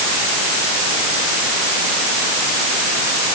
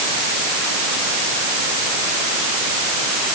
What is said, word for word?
(no speech)